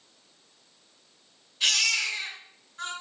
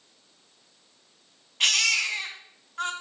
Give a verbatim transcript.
(no speech)